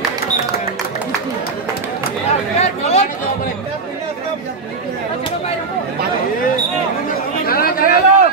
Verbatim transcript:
चलो भाई